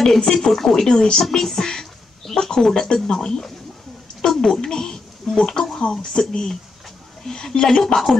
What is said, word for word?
Đến giây phút cuối đời sắp đi xa, Bác Hồ đã từng nói: tôi muốn nghe một câu hò sự nghề. Là lúc Bác Hồ